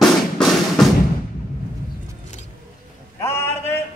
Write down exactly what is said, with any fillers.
Card.